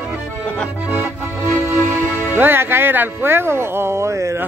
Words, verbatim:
¿No voy a caer al fuego o era?